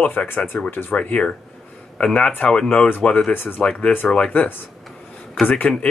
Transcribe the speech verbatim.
effect sensor, which is right here, and that's how it knows whether this is like this or like this, because it can it